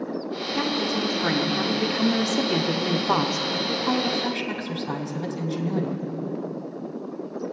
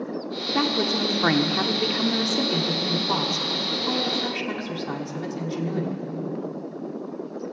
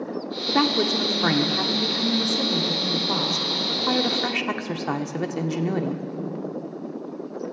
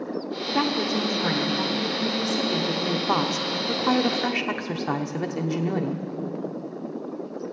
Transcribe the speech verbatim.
Backwards in its brain, having become the recipient of new thoughts, required a fresh exercise of its ingenuity.